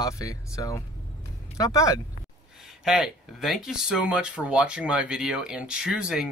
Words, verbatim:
coffee, so not bad. Hey, thank you so much for watching my video and choosing